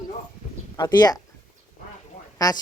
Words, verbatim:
เอาเตี้ย